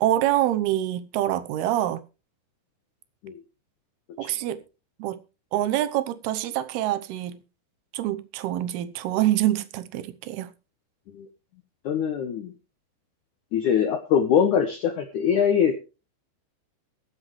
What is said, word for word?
어려움이 있더라고요. 음, 그렇죠. 혹시 뭐 어느 거부터 시작해야지 좀 좋은지 조언 좀 부탁드릴게요. 음, 저는 이제 앞으로 무언가를 시작할 때 에이아이에